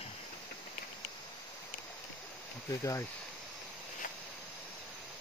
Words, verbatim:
Okay guys.